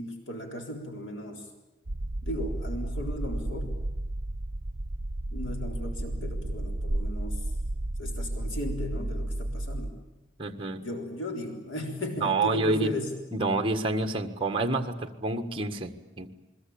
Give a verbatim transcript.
pues por la cárcel por lo menos, digo, a lo mejor no es lo mejor, no es la mejor opción, pero pues bueno, por lo menos estás consciente, ¿no? De lo que está pasando. Ujú. Yo, yo digo, ¿tú No, qué yo diría, prefieres? no, diez años en coma. Es más, hasta te pongo quince.